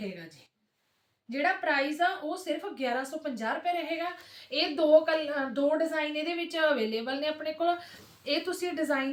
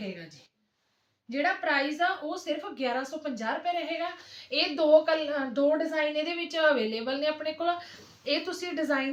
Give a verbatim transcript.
रहेगा जी। ਜਿਹੜਾ ਪ੍ਰਾਈਸ ਆ ਉਹ ਸਿਰਫ ਗਿਆਰਾਂ ਸੌ ਪੰਜਾਹ ਰੁਪਏ ਰਹੇਗਾ। ਇਹ ਦੋ ਕਲ ਦੋ ਡਿਜ਼ਾਈਨ ਇਹਦੇ ਵਿੱਚ ਅਵੇਲੇਬਲ ਨੇ ਆਪਣੇ ਕੋਲ। ਇਹ ਤੁਸੀਂ ਡਿਜ਼ਾਈਨ